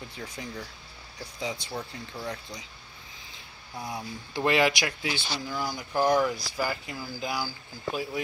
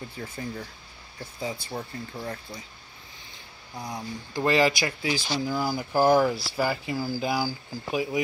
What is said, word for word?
with your finger if that's working correctly. Um, the way I check these when they're on the car is vacuum them down completely.